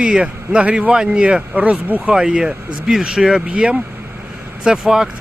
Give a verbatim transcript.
При нагріванні розбухає, збільшує об'єм, це факт.